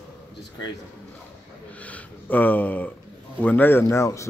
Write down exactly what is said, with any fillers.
Just crazy. Uh, when they announced